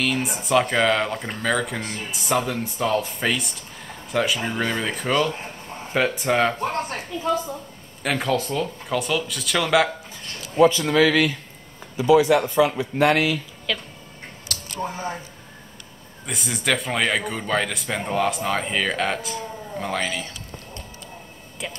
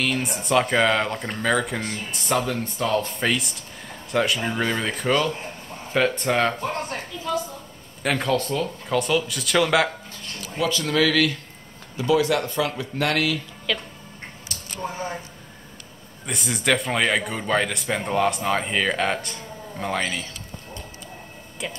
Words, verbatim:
It's like a like an American Southern style feast, so that should be really really cool. But uh, and coleslaw. And coleslaw, coleslaw. Just chilling back, watching the movie. The boys out the front with Nanny. Yep. This is definitely a good way to spend the last night here at Mullaney.